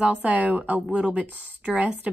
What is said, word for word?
also a little bit stressed